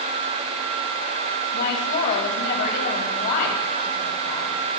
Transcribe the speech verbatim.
My squirrel was never ill in her life, said the cat.